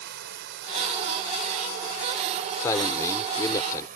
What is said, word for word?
silently we left it.